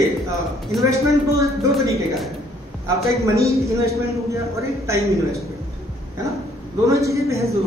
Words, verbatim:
Investment दो दो तरीके का है, आपका एक मनी इन्वेस्टमेंट हो गया और एक टाइम इन्वेस्टमेंट, है ना। दोनों चीजें पे है जरूर।